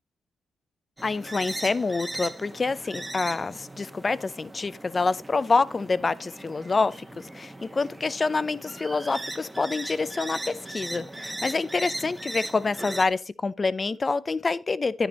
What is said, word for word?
A influência é mútua, porque assim, as descobertas científicas, elas provocam debates filosóficos, enquanto questionamentos filosóficos podem direcionar a pesquisa. Mas é interessante ver como essas áreas se complementam ao tentar entender